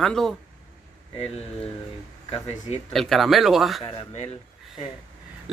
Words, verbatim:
Ando el cafecito. El caramelo, ¿ah? Caramelo.